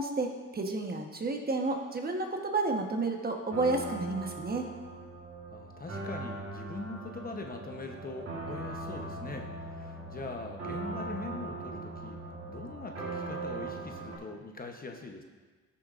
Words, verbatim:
して手順や注意点を自分の言葉でまとめると覚えやすくなりますね。あ、確かに自分の言葉でまとめると覚えやすそうですね。じゃあ、現場でメモを取るとき、どんな書き方を意識すると見返しやすいですか？